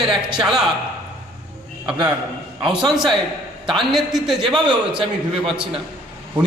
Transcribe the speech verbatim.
এক চালাক আপনার আহসান সাহেব, তার নেতৃত্বে যেভাবে হচ্ছে আমি ভেবে পাচ্ছি না।